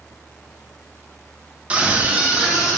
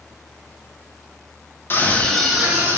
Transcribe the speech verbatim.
(no speech)